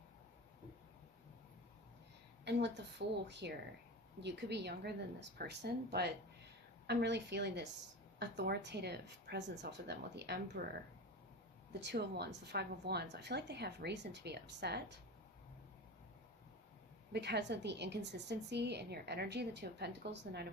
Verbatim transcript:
And with the Fool here, you could be younger than this person, but I'm really feeling this authoritative presence off of them with the Emperor, the Two of Wands, the Five of Wands. I feel like they have reason to be upset because of the inconsistency in your energy, the Two of Pentacles, the Knight of